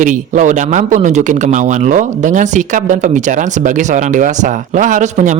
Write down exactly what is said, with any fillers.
Lo udah mampu nunjukin kemauan lo dengan sikap dan pembicaraan sebagai seorang dewasa. Lo harus punya